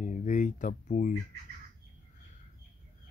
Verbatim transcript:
Ve Itapúi.